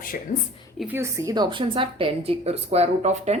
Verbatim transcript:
options, if you see, the options are ten, square root of ten,